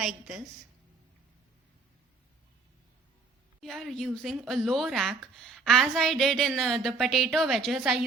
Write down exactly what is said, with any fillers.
like this. We are using a low rack. As I did in uh, the potato wedges, I